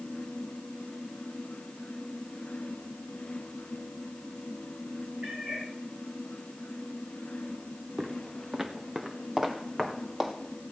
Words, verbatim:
(no speech)